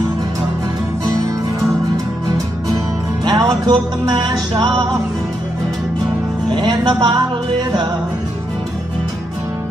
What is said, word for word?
Now I cook the mash off and the bottle lit up.